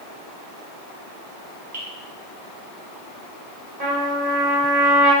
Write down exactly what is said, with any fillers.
(no speech)